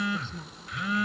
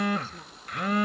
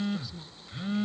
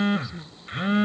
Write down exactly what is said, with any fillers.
Osman.